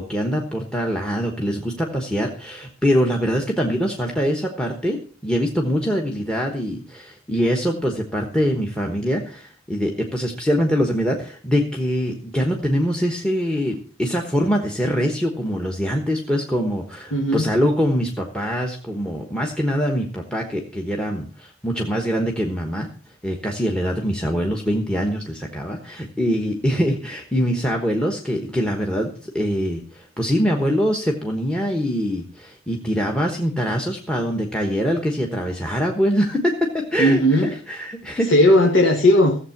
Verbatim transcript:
que andan por tal lado, que les gusta pasear, pero la verdad es que también nos falta esa parte y he visto mucha debilidad y, y eso pues de parte de mi familia y de, eh, pues especialmente los de mi edad, de que ya no tenemos ese, esa forma de ser recio como los de antes, pues como, pues Ujú. algo como mis papás, como más que nada mi papá que, que ya era mucho más grande que mi mamá. eh, casi a la edad de mis abuelos, veinte años le sacaba, y, y mis abuelos, que, que la verdad, eh, pues sí, mi abuelo se ponía y, y tiraba cintarazos para donde cayera el que se atravesara, pues. Ujú. Sí, vos, antes era así, vos.